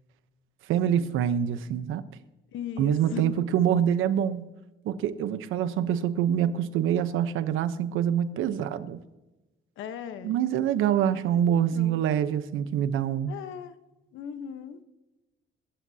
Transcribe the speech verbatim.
family friend, assim, sabe? Ao mesmo Isso. tempo que o humor dele é bom. Porque eu vou te falar, eu sou uma pessoa que eu me acostumei a só achar graça em coisa muito pesada. É. Mas é legal eu achar um humorzinho Não. leve, assim, que me dá um. É. Uhum.